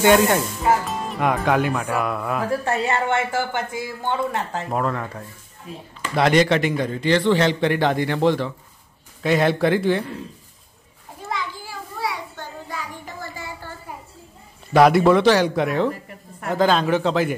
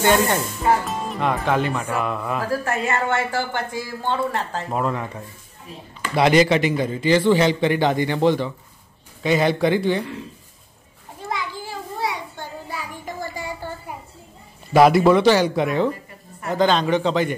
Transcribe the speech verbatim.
તૈયારી થાય હા કાલની માટે હા બધું તૈયાર હોય તો પછી મોડું ના થાય મોડું ના થાય દાદીએ કટિંગ કર્યું તું એ શું હેલ્પ કરી દાદીને બોલતો કઈ હેલ્પ કરી તું એ દાદી બોલો તો હેલ્પ કરે એવું તારે આંગળીઓ કપાઈ જાય